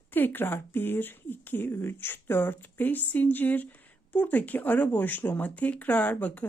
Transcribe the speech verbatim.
Tekrar bir, iki, üç, dört, beş zincir. Buradaki ara boşluğuma tekrar bakın